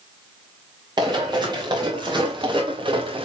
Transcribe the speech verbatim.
(no speech)